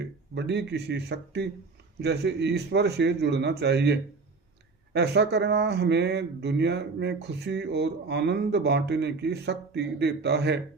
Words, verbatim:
बड़ी किसी शक्ति जैसे ईश्वर से जुड़ना चाहिए। ऐसा करना हमें दुनिया में खुशी और आनंद बांटने की शक्ति देता है।